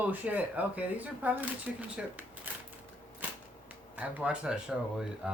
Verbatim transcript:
Oh shit, okay, these are probably the chicken chip. I've watched that show. Uh,